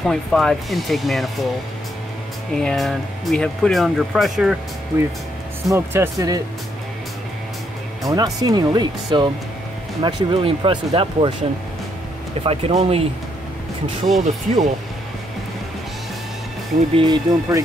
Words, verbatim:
point five intake manifold, and we have put it under pressure. We've smoke tested it, and we're not seeing any leaks, so I'm actually really impressed with that portion. If I could only control the fuel, we'd be doing pretty